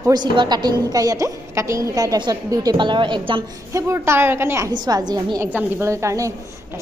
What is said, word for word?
পৰিছিল বা কাটিং শিকাই ইয়াতে কাটিং শিকাই তাৰপিছত বিউটি পাৰ্লাৰৰ এক্সাম সেইবোৰ তাৰ কাৰণে আহিছোঁ আজি আমি এক্সাম দিবলৈ কাৰণে